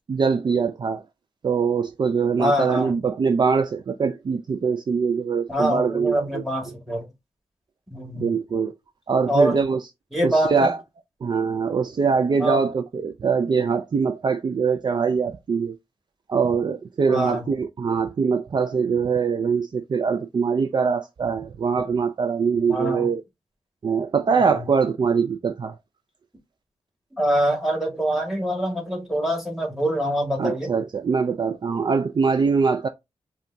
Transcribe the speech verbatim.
जल पिया था, तो उसको जो है हाँ माता हाँ रानी अपने बाण से प्रकट की थी, तो इसीलिए जो है उसको हाँ, बाण गणेश उन्होंने अपने कहते बांस से फेर। हैं। हम्म। बिल्कुल। और फिर और जब उस ये उससे बात आ, है। हाँ, उससे आगे जाओ हाँ तो फिर आगे हाथी मत्था की जो है चढ़ाई आती है। और फिर हाँ हाथी हाथी मत्था से जो है वहीं से फिर अर्धकुमारी का रास्ता है, वहां पे माता रानी ने जो है हाँ अ, पता है आपको हाँ। अर्धकुमारी की कथा? अ, अर्धकुंवारी वाला मतलब थोड़ा सा मैं भूल रहा हूँ, आप बताइए। अच्छा अच्छा, मैं बताता हूँ। अर्धकुमारी में माता